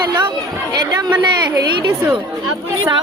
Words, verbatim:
এটা মানে হেৰি দিছো